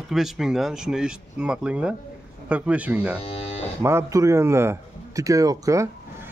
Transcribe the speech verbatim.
qirq besh mingdan, shuni eshitib nima qilinglar? qirq besh mingdan. Mana bu turganlar tikayoqqa